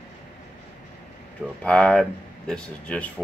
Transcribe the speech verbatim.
to a pied. This is just for